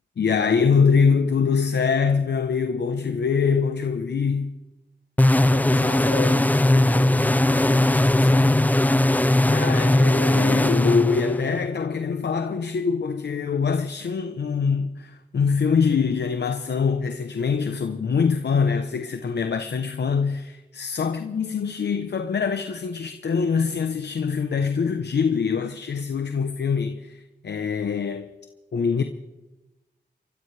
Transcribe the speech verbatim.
E aí, Rodrigo, tudo certo, meu amigo? Bom te ver, bom te ouvir. Cara, eu, eu ia até estava querendo falar contigo, porque eu assisti um, um, um filme de, de animação recentemente. Eu sou muito fã, né? Eu sei que você também é bastante fã. Só que eu me senti, foi a primeira vez que eu senti estranho assim assistindo o filme da Estúdio Ghibli. Eu assisti esse último filme, é, O Menino.